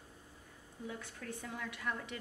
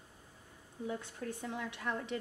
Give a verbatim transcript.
Looks pretty similar to how it did